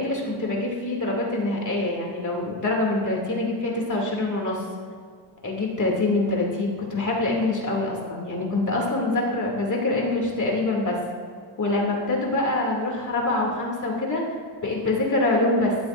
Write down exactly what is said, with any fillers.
الإنجليش كنت باجيب فيه درجات النهائية، يعني لو درجة من تلاتين أجيب فيها تسعة وعشرين ونص، أجيب تلاتين من تلاتين. كنت بحب الإنجليش أوي أصلا، يعني كنت أصلا بذاكر بذاكر إنجليش تقريبا بس. ولما ابتدوا بقى نروح رابعة وخمسة وكده بقيت بذاكر علوم بس.